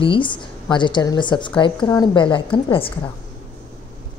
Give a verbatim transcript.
Please माझ्या चॅनलला subscribe करा आणि बेल आयकॉन प्रेस करा.